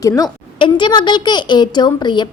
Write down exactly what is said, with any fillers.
എന്റെ മകൾക്ക് ഏറ്റവും പ്രിയ